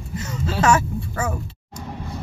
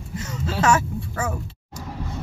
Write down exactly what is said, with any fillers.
I broke.